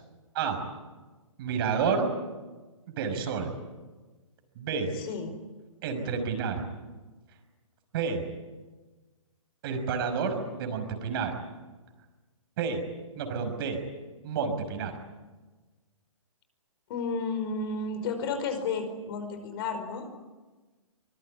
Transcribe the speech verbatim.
A. Mirador del Sol. B. Sí. Entrepinar. C. El Parador de Montepinar. C. No, perdón, D. Montepinar. Mm, yo creo que es de Montepinar, ¿no?